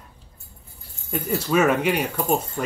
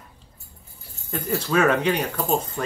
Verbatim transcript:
It, it's weird. I'm getting a couple of flavors.